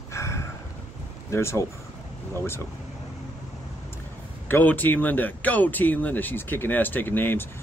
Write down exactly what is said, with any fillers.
There's hope. There's always hope. Go Team Linda. Go Team Linda. She's kicking ass, taking names.